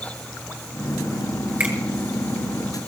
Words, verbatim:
(no speech)